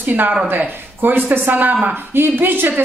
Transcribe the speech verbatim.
narode koji ste sa nama i bit ćete